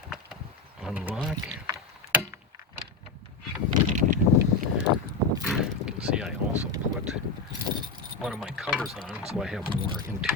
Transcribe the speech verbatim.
Unlock. You can see I also put one of my covers on so I have more interior.